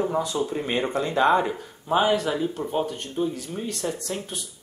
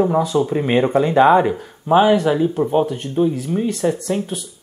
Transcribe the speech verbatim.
o nosso primeiro calendário, mas ali por volta de dois mil e setecentos